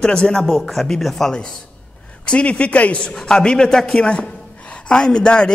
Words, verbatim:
trazer na boca. A Bíblia fala isso. O que significa isso? A Bíblia está aqui, mas... Ai, me dá